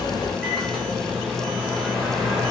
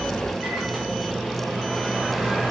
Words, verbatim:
(no speech)